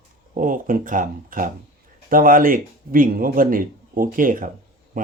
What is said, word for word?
โอ้เพิ่นขำขำแต่ว่าเลขวิ่งของเพิ่นนี่โอเคครับ